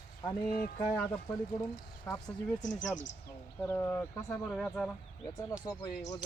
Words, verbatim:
आणि काय आता पलीकडून कापसाची वेचणी चालू, तर कसं आहे बरं वेचायला? वेचायला सोपं आहे.